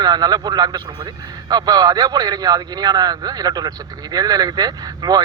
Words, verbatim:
நல்ல பொருள் டாக்டர் சொல்லும்போது அப்போ அதே போல் இறங்கி அதுக்கு இனியான எலக்ட்ரோலைட் சத்துக்கு இது எல்லாம் இலக்கிட்டு